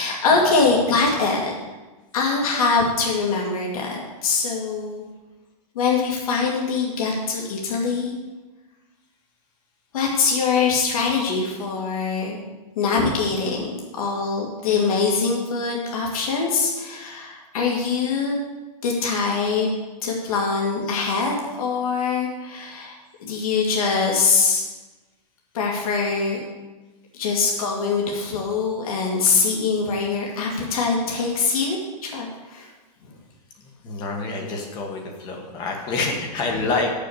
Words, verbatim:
Okay, got it. I'll have to remember that. So, when we finally get to Italy, what's your strategy for navigating all the amazing food options? Are you the type to plan ahead, or do you just prefer just going with the flow and seeing where your appetite takes you? Sure. Normally, I just go with the flow. Actually, I like